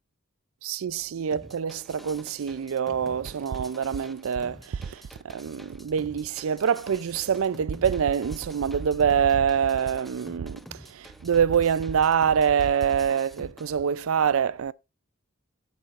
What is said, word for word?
Sì, sì, e te le straconsiglio, sono veramente ehm, bellissime, però poi giustamente dipende insomma da dove, mm, dove vuoi andare, che cosa vuoi fare. eh.